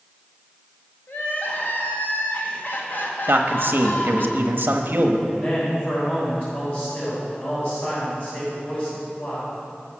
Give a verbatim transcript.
Doc could see there was even some fuel. Then, for a moment, all was still, and all was silent save the voice of the clock.